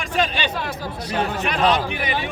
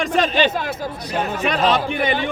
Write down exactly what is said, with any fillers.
sir आपकी रैलियों